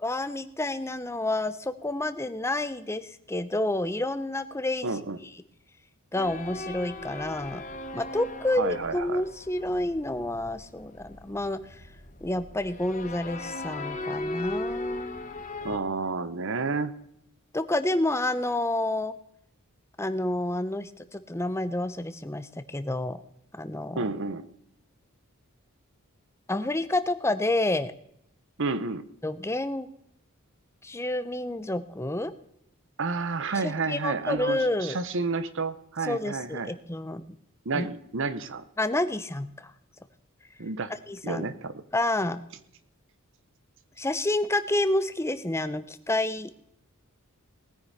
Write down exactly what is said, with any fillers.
わーみたいなのはそこまでないですけど、いろんなクレイジうんうん。ーが面白いから、まあ、特はいはいに面はい。白いのはそうだな。まあ、やっぱりゴンザレスさんかな。ああね。とか、でもあの、あの、あの人、ちょっと名前ど忘れしましたけど、あうんうの、ん。アフリカとかで、うんうん。と原住民族ああ、はい写真をはいはい。あ撮の、し写る、真の人はいそうです。はいはい。えっと、なぎ、な、なぎさあ、なぎさんか。そう。んだなぎさんよね、多分。が、写真家系も好きですね。あの、機械